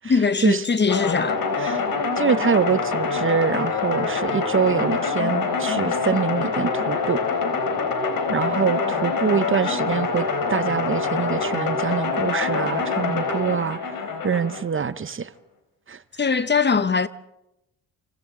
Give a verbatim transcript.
那个是具体是啥？就是他有个组织，然后是一周有一天去森林里边徒步，然后徒步一段时间会大家围成一个圈，讲讲故事啊，唱唱歌啊，认认字啊这些。是家长和孩子